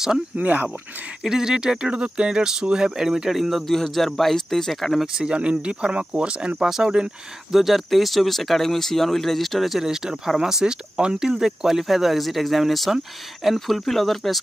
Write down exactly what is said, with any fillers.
निया हबो it is related to the candidates who have admitted in the दो हज़ार बाईस तेईस academic season in D pharma course and pass out in दो हज़ार तेईस चौबीस academic season will register as a registered pharmacist until they qualify the exit examination and fulfill other